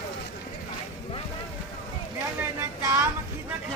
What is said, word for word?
เลี้ยงเลยนะจ๊ะมาคิดนะ